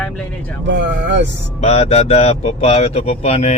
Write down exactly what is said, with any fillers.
time લઈને જાવ બસ બા દાદા પપ્પા આવે તો પપ્પાને